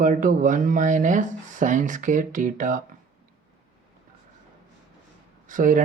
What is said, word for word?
equal to one minus sin square theta. So